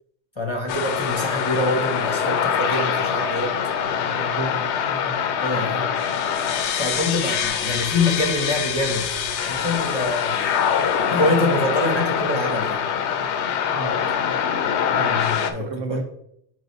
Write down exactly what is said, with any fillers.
فانا عندي برضه مساحه كبيره برضه من الاسفلت فاضيه ما فيهاش عربيات. اه. فاظن ما- يعني في مجال للعب جامد. ممكن آه، هوايتي المفضله هناك ركوب العجل يعني. واخد بالك؟